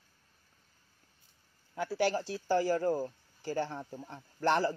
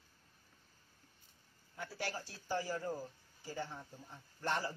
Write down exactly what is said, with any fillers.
Nanti tengok cerita ya tu. Okey dah ha tu maaf. Belah